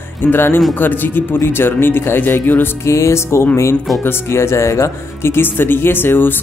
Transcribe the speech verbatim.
इंद्राणी मुखर्जी की पूरी जर्नी दिखाई जाएगी और उस केस को मेन फोकस किया जाएगा कि किस तरीके से उस